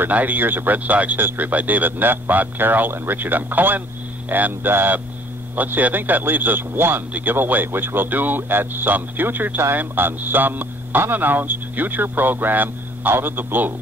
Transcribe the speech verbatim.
For ninety years of Red Sox history by David Neff, Bob Carroll, and Richard M. Cohen. And uh, let's see, I think that leaves us one to give away, which we'll do at some future time on some unannounced future program out of the blue.